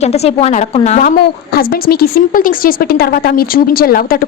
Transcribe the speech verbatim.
ఎంతసేపు అని అడగకున్నా వామో హస్బెండ్స్ మీకు ఈ సింపుల్ థింగ్స్ చేసి పెట్టిన తర్వాత మీరు చూపించే లవ్ తట్టు